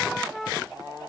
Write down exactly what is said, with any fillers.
(no speech)